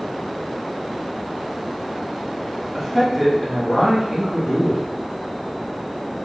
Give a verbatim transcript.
affected an ironic incredulity.